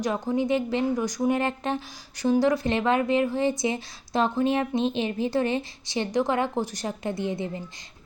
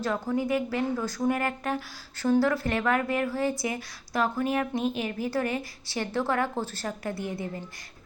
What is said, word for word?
যখনই দেখবেন রসুনের একটা সুন্দর ফ্লেভার বের হয়েছে তখনই আপনি এর ভিতরে সেদ্ধ করা কচু শাকটা দিয়ে দেবেন।